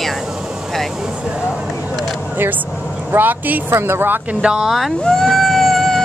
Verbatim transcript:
Okay. Here's Rocky from the Rockin' Dawn.